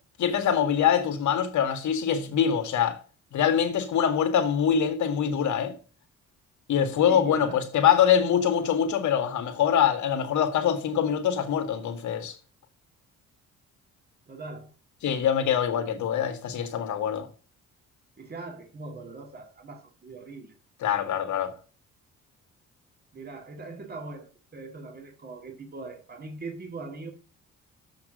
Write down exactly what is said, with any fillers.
pierdes la movilidad de tus manos, pero aún así sigues vivo, o sea, realmente es como una muerte muy lenta y muy dura, ¿eh? Y el fuego, bueno, pues te va a doler mucho, mucho, mucho, pero a lo mejor, a, en lo mejor de los casos, en cinco minutos has muerto, entonces... Total. Sí, yo me quedo igual que tú, ¿eh? Esta sí que estamos de acuerdo. Fíjate, es como dolorosa, ambas son muy horribles. Claro, claro, claro. Mira, esta, este está bueno, esto también es como qué tipo de... Para mí, qué tipo de amigo